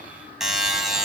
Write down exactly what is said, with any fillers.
(no speech)